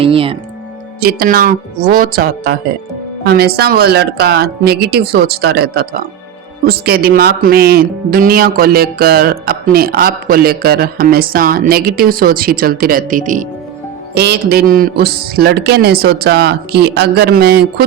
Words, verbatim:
नहीं है जितना वो चाहता है। हमेशा वो लड़का नेगेटिव सोचता रहता था। उसके दिमाग में दुनिया को लेकर, अपने आप को लेकर हमेशा नेगेटिव सोच ही चलती रहती थी। एक दिन उस लड़के ने सोचा कि अगर मैं खुद